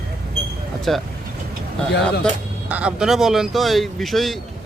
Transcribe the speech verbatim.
আচ্ছা আপনারা বলেন তো এই বিষয়